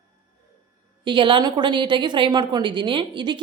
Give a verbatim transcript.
ಈಗೆಲ್ಲನೂ ಕೂಡ ನೀಟಾಗಿ ಫ್ರೈ ಮಾಡ್ಕೊಂಡಿದ್ದೀನಿ. ಇದಕ್ಕೆ